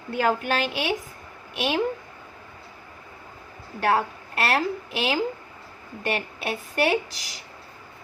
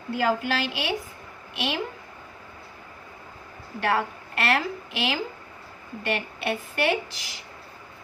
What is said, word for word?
The outline is M, dark M, M, then S H,